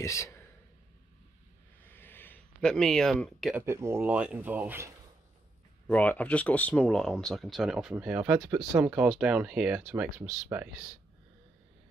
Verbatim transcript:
Yes. Let me um, get a bit more light involved. Right, I've just got a small light on so I can turn it off from here. I've had to put some cars down here to make some space.